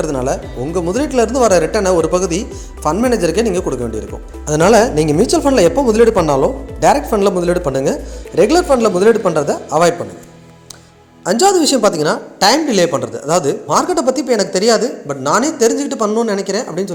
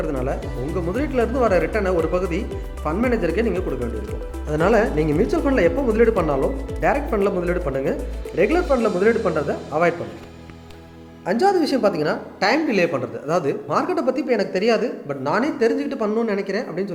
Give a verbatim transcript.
அதனால உங்கள் முதலீட்டிலேருந்து வர ரிட்டர்னை ஒரு பகுதி ஃபண்ட் மேனேஜருக்கே நீங்கள் கொடுக்க வேண்டியிருக்கும். அதனால் நீங்கள் மியூச்சுவல் ஃபண்டில் எப்போ முதலீடு பண்ணாலும் டைரக்ட் ஃபண்டில் முதலீடு பண்ணுங்கள். ரெகுலர் ஃபண்டில் முதலீடு பண்ணுறதை அவாய்ட் பண்ணுங்கள். அஞ்சாவது விஷயம் பார்த்தீங்கன்னா டைம் டிலே பண்ணுறது. அதாவது மார்க்கெட்டை பற்றி இப்போ எனக்கு தெரியாது, பட் நானே தெரிஞ்சுக்கிட்டு பண்ணணும்னு நினைக்கிறேன் அப்படின்னு